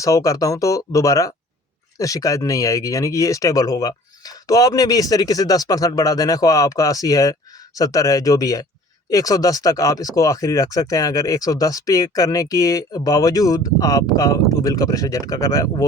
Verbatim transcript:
सौ करता हूँ तो दोबारा शिकायत नहीं आएगी, यानी कि ये स्टेबल होगा। तो आपने भी इस तरीके से दस परसेंट बढ़ा देना है, ख्वाह आपका अस्सी है, सत्तर है, जो भी है, एक सौ दस तक आप इसको आखिरी रख सकते हैं। अगर एक सौ दस पे करने के बावजूद आपका ट्यूबवेल का प्रेशर झटका कर रहा है, वो